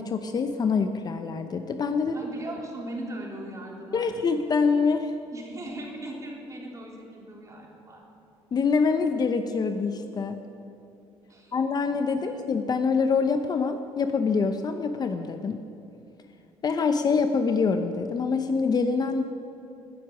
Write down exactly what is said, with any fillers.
çok şeyi sana yüklerler dedi. Ben de dedim Ay, biliyor musun, beni de öyle uyardılar. gerçekten mi? Yemin ederim beni de o şekilde uyardılar. Dinlememiz gerekiyordu işte. Ben de anne dedim ki ben öyle rol yapamam. Yapabiliyorsam yaparım dedim. Ve her şeyi yapabiliyorum dedim. Ama şimdi gelinen